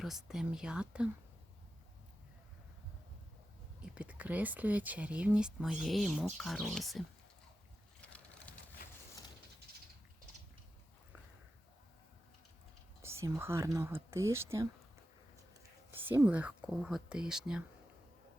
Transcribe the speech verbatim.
росте м'ята і підкреслює чарівність моєї мока-рози. Всім гарного тижня, всім легкого тижня.